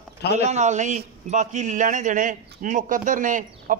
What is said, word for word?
ਠਾਲਾਂ ਨਾਲ ਨਹੀਂ, ਬਾਕੀ ਲੈਣੇ ਦੇਣੇ ਮੁਕੱਦਰ ਨੇ।